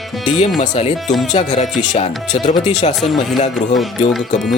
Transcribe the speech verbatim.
D M मसाले, तुमच्या घराची शान. छत्रपती शासन महिला गृह उद्योग कबनूर.